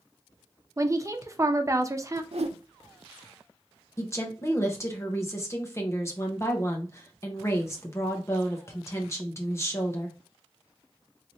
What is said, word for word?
When he came to Farmer Bowser's house, he gently lifted her resisting fingers one by one and raised the broad bone of contention to his shoulder.